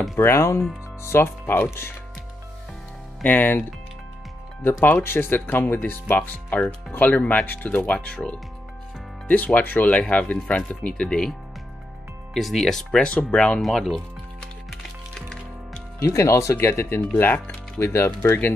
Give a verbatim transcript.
a brown soft pouch, and the pouches that come with this box are color matched to the watch roll. This watch roll I have in front of me today is the espresso brown model. You can also get it in black with a burgundy